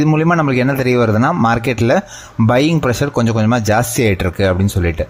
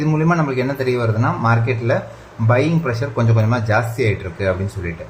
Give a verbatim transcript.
இது மூலிமா நம்மளுக்கு என்ன தெரிய வருதுன்னா மார்க்கெட்டில் பையிங் ப்ரெஷர் கொஞ்சம் கொஞ்சமாக ஜாஸ்தி ஆகிட்டு இருக்கு அப்படின்னு சொல்லிட்டு.